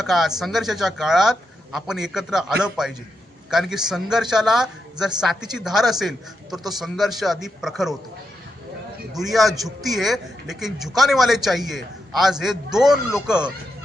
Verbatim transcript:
काळात, संघर्षाच्या काळात आपण एकत्र आलं पाहिजे, कारण की संघर्षाला जर साथीची धार असेल तर तो संघर्ष अधिक प्रखर होतो. दुनिया झुकती है लेकिन झुकाने वाले चाहिए. आज हे दोन लोक